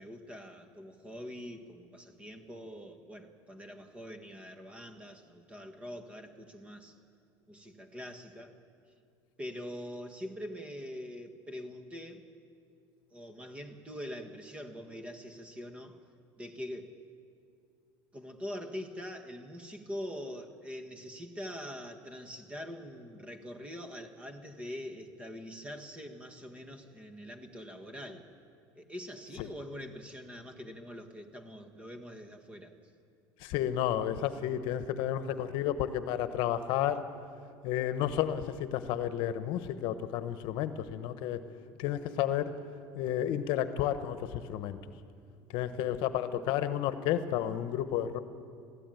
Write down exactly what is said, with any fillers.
Me gusta como hobby, como pasatiempo. Bueno, cuando era más joven iba a ver bandas, me gustaba el rock, ahora escucho más música clásica. Pero siempre me pregunté, o más bien tuve la impresión, vos me dirás si es así o no, de que como todo artista, el músico eh, necesita transitar un recorrido al- antes de estabilizarse más o menos en el ámbito laboral. ¿E- ¿Es así Sí, o es una impresión nada más que tenemos los que estamos, lo vemos desde afuera? sí, no, es así, tienes que tener un recorrido porque para trabajar eh, no solo necesitas saber leer música o tocar un instrumento, sino que tienes que saber eh, interactuar con otros instrumentos. Tienes que, o sea, para tocar en una orquesta o en un grupo de rock